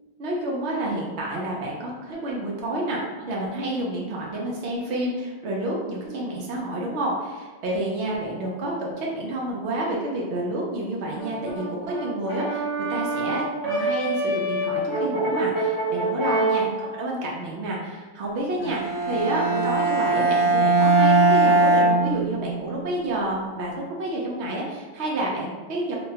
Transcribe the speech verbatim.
Nói chung á là hiện tại là bạn có thói quen buổi tối nè, là mình hay dùng điện thoại để mình xem phim, rồi lướt những cái trang mạng xã hội, đúng hông? Vậy thì nha, bạn đừng có tự trách bản thân mình quá về cái việc là lướt nhiều như vậy nha, tại vì cũng có nhiều người á, người ta sẽ, ờ, hay sử dụng điện thoại trước khi ngủ mà, bạn đừng có lo nha, có mình ở bên cạnh bạn mà. Hổng biết á nha, thì á buổi tối như vậy á bạn, thì bạn có hay có cái giờ cố định hông? Ví dụ như bạn ngủ lúc mấy giờ và thức lúc mấy giờ trong ngày á, hay là bạn cái giờ